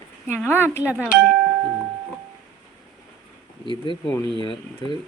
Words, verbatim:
ഞങ്ങളെ നാട്ടിലതാ ഇത് കോണിയ ഇത്